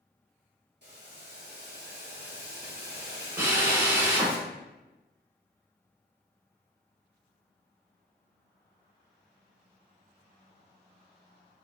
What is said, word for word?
(no speech)